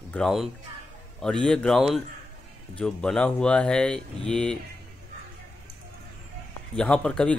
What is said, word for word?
ground, और ये ground जो बना हुआ है ये यहाँ पर कभी